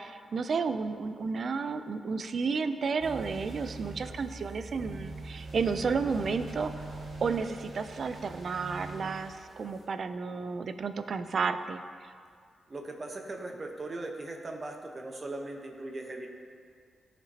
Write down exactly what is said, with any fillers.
no sé, un, un- una, un C D entero de ellos, muchas canciones en, en un solo momento, o necesitas alternarlas como para no de pronto cansarte? Lo que pasa es que el repertorio de Kiss es tan vasto que no solamente incluye heavy